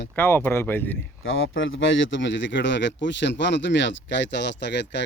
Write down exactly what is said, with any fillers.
का वापरायला पाहिजे? का वापरायला पाहिजे तर म्हणजे ते घडवून काय पोषण पाहा ना तुम्ही आज काय त्रास असता काय काय